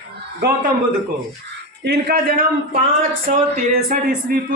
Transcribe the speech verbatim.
गौतम बुद्ध को। इनका जन्म पाँच सौ तिरसठ ईस्वी